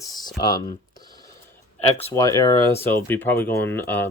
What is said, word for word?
um, X Y era, so it'll be probably going um,